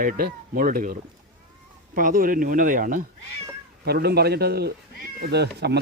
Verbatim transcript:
ആയിട്ട് മുകളിലോട്ട് കയറും. അപ്പോൾ അതും ഒരു ന്യൂനതയാണ്. പലരോടും പറഞ്ഞിട്ട് അത് ഇത്